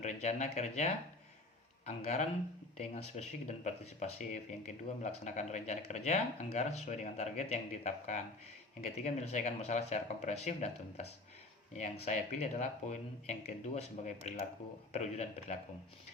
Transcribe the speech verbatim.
rencana kerja, anggaran dengan spesifik dan partisipasif. Yang kedua, melaksanakan rencana kerja, anggaran sesuai dengan target yang ditetapkan. Yang ketiga, menyelesaikan masalah secara komprehensif dan tuntas. Yang saya pilih adalah poin yang kedua sebagai perilaku, perwujudan perilaku.